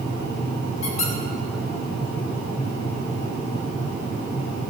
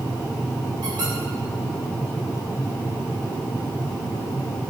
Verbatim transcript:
(no speech)